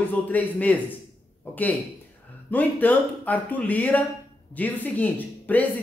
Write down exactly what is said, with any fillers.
dois ou três meses, ok? No entanto, Arthur Lira diz o seguinte: presidente